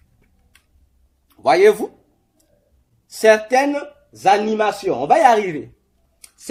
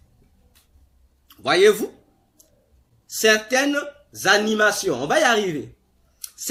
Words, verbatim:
Voyez-vous? Certaines animations, on va y arriver.